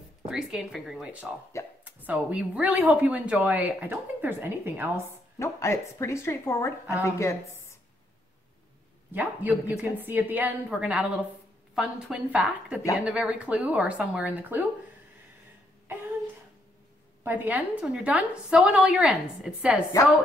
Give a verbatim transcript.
three skein fingering weight shawl. Yeah. So we really hope you enjoy. I don't think there's anything else. Nope, it's pretty straightforward. I um, think it's... Yeah, you, you can see at the end, we're going to add a little fun twin fact at the yeah. end of every clue or somewhere in the clue. And by the end, when you're done, sew in all your ends. It says, yeah. sew